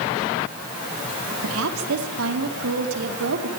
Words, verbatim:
Perhaps this climb will cool to your program.